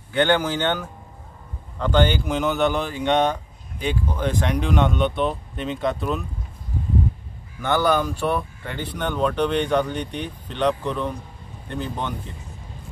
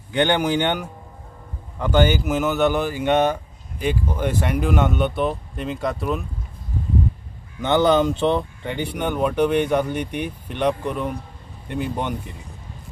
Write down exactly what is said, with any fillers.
गेल्या म्हयन्यान आतां एक म्हयनो जालो हिंगा एक सँड्यून आसलो तो तेमी कातरून नाला आमचो ट्रेडिशनल वॉटरवेज आसली ती फिल अप करून तेमी बंद केली।